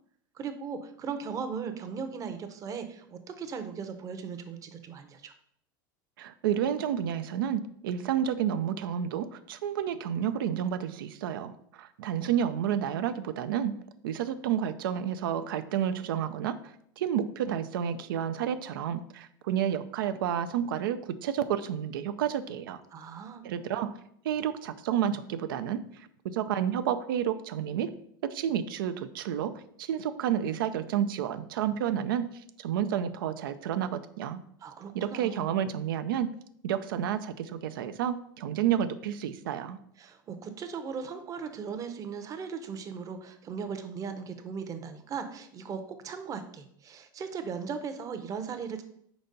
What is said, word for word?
그리고 그런 경험을 경력이나 이력서에 어떻게 잘 녹여서 보여주면 좋을지도 좀 알려줘. 의료행정 분야에서는 일상적인 업무 경험도 충분히 경력으로 인정받을 수 있어요. 단순히 업무를 나열하기보다는 의사소통 과정에서 갈등을 조정하거나 팀 목표 달성에 기여한 사례처럼 본인의 역할과 성과를 구체적으로 적는 게 효과적이에요. 아, 예를 들어 회의록 작성만 적기보다는 부서 간 협업 회의록 정리 및 핵심 이슈 도출로 신속한 의사결정 지원처럼 표현하면 전문성이 더 잘 드러나거든요. 아, 이렇게 그렇구나. 경험을 정리하면 이력서나 자기소개서에서 경쟁력을 높일 수 있어요. 어, 구체적으로 성과를 드러낼 수 있는 사례를 중심으로 경력을 정리하는 게 도움이 된다니까 이거 꼭 참고할게. 실제 면접에서 이런 사례를